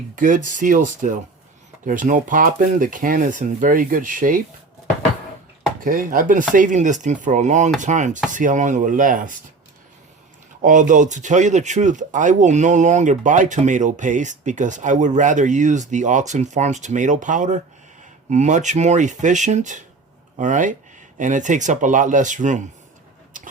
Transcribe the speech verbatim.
good seal still. There's no popping. The can is in very good shape. Okay, I've been saving this thing for a long time to see how long it would last. Although, to tell you the truth, I will no longer buy tomato paste because I would rather use the Oxen Farms tomato powder. Much more efficient, all right? And it takes up a lot less room.